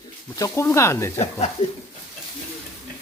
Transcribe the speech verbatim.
조금 가왔네, 조금.